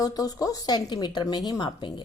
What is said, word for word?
तो उसको सेंटीमीटर में ही मापेंगे।